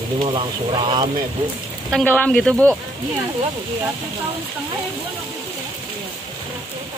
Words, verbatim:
Ini mah langsung rame, Bu. Tenggelam gitu, Bu? Iya, dua tahun setengah ya, Bu.